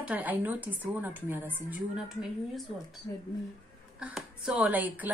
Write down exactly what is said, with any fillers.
I noticed wewe unatumia rasi juu unatumia you use what treadmill. Ah, so like